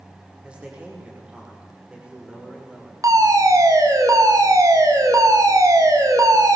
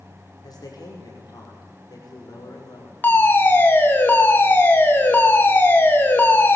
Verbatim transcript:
As they came near the pond, they flew lower and lower.